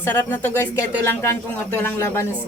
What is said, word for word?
Sarap na to guys, kaya ito lang kangkong, ito lang labanos.